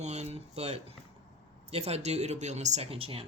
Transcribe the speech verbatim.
one, but if I do, it'll be on the second channel.